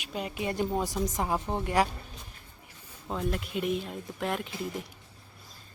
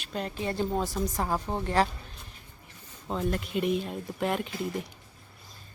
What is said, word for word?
ਪੈ ਕੇ ਅੱਜ ਮੌਸਮ ਸਾਫ਼ ਹੋ ਗਿਆ। ਫੁੱਲ ਖਿੜੇ ਆ ਦੁਪਹਿਰ ਖਿੜੀ ਦੇ।